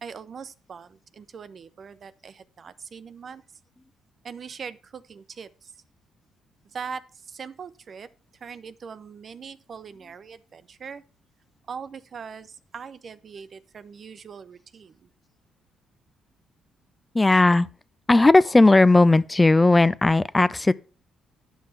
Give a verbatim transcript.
I almost bumped into a neighbor that I had not seen in months, and we shared cooking tips. That simple trip turned into a mini culinary adventure, all because I deviated from usual routine. Yeah, I had a similar moment too when I accidentally